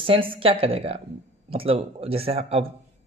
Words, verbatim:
sense क्या करेगा, मतलब जैसे अब